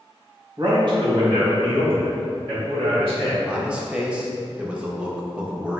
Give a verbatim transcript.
Running to the window, he opened it and put out his head. On his face, there was a look of worry.